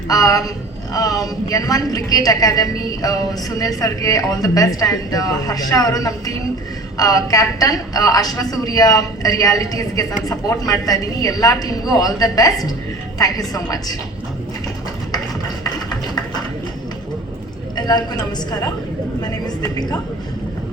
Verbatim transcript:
N one cricket academy Sunil ಸರ್ಗೆ all the best. And ಹರ್ಷ ಅವರು ನಮ್ಮ ಟೀಮ್ ಕ್ಯಾಪ್ಟನ್, ಅಶ್ವಸೂರ್ಯ ರಿಯಾಲಿಟೀಸ್ಗೆ ನಾನು ಸಪೋರ್ಟ್ ಮಾಡ್ತಾ ಇದ್ದೀನಿ. ಎಲ್ಲ ಟೀಮ್ಗೂ all the best. Thank you so much. ಎಲ್ಲರಿಗೂ ನಮಸ್ಕಾರ. My name is Deepika.